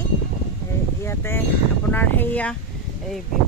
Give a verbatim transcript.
ইয়াতে আপোনাৰ সেয়া এই